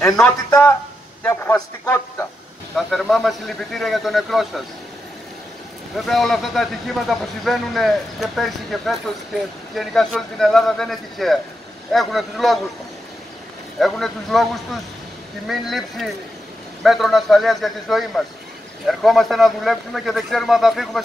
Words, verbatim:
ενότητα και αποφασιστικότητα. Τα θερμά μας συλληπιτήρια για τον νεκρό σας. Βέβαια όλα αυτά τα ατυχήματα που συμβαίνουν και πέρσι και φέτος και γενικά σε όλη την Ελλάδα δεν είναι τυχαία. Έχουν τους λόγους τους. Έχουν τους λόγους τους τη μην λήψη μέτρων ασφαλείας για τη ζωή μας. Ερχόμαστε να δουλέψουμε και δεν ξέρουμε αν θα φύγουμε